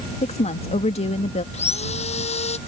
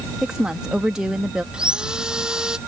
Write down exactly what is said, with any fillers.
Six months overdue in the bill.